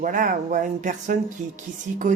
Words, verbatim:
Voilà, on voit une personne qui, qui s'y connaît.